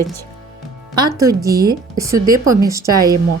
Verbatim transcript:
А тоді сюди поміщаємо